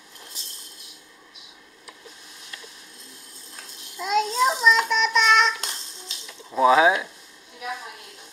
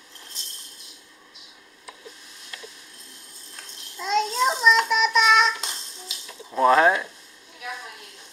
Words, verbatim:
What?